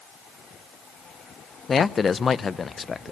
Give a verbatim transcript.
They acted as might have been expected.